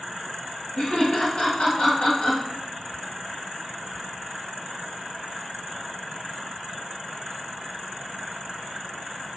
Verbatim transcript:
(no speech)